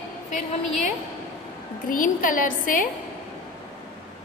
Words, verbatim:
फिर हम ये ग्रीन कलर से